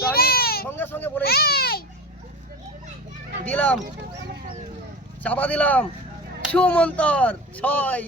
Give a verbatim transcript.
সঙ্গে সঙ্গে বলে দিলাম, চাপা দিলাম, ছু মন্তর ছয়।